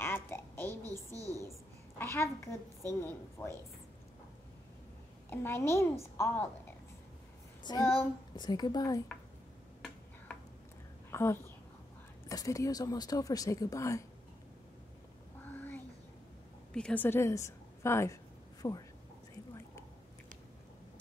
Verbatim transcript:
at the A B Cs. I have a good singing voice. And my name's Olive. Say, well, say goodbye. No, uh, the video's almost over. Say goodbye. Why? Because it is. Five, four.